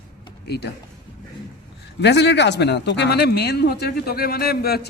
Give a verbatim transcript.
এইটা ভেসেলের কাজ আসবে না তোকে, মানে মেন হচ্ছে কি তোকে মানে